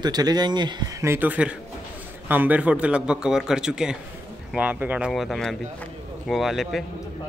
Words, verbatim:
तो चले जाएंगे, नहीं तो फिर अम्बेर फोर्ट तो लगभग कवर कर चुके हैं। वहाँ पे खड़ा हुआ था मैं अभी वो वाले पे,